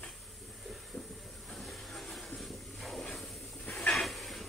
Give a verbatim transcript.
(no speech)